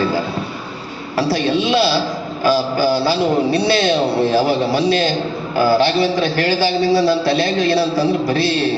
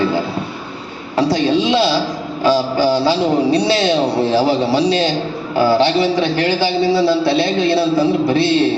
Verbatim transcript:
ಅಂತ ಎಲ್ಲ ನಾನು ನಿನ್ನೆ ಅವಾಗ ಮೊನ್ನೆ ರಾಘವೇಂದ್ರ ಹೇಳಿದಾಗಿನಿಂದ ನನ್ನ ತಲೆಯಾಗ ಏನಂತಂದ್ರೆ ಬರೀ